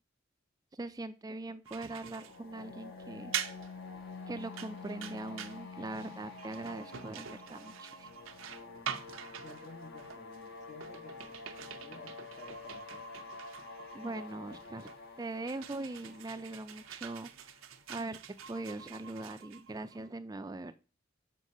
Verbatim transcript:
Se siente bien poder hablar con alguien que, que lo comprende a uno. La verdad, te agradezco de verdad muchísimo. Bueno, Oscar, te dejo y me alegro mucho haberte podido saludar y gracias de nuevo de verdad.